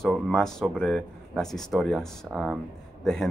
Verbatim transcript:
So, más sobre las historias um, de gente.